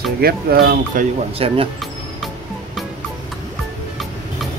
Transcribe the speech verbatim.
Sẽ ghép một cây cho các bạn xem nhé.